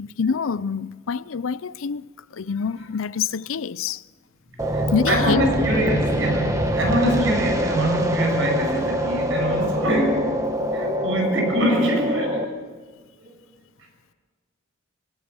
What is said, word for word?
You know, why, why do you think, you know, that is the case? Do they I'm hate always you? curious. Yeah, I'm always curious. I'm always curious why this is the case, and also who is the goalkeeper.